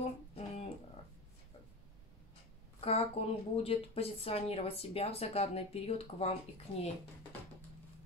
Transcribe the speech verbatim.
как он будет позиционировать себя в загадный период к вам и к ней.